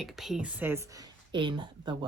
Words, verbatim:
pieces in the work.